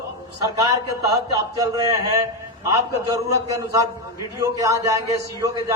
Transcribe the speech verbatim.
सरकार के तहत आप चल रहे हैं, आपके जरूरत के अनुसार वीडियो के यहाँ जाएंगे, सीईओ के